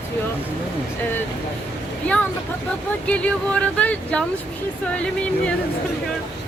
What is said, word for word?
Ee, bir anda pat pat pat geliyor bu arada. Yanlış bir şey söylemeyeyim diye söylüyorum.